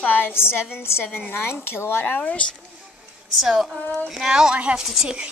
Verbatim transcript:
five seven seven nine kilowatt hours. So now I have to take